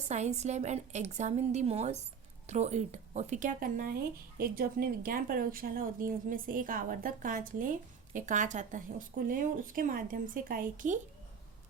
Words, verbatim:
Science lab and examine the moss throw it. और फिर क्या करना है, एक जो अपने विज्ञान प्रयोगशाला होती है उसमें से एक आवर्धक कांच लें, एक कांच आता है उसको लें और उसके माध्यम से इकाई की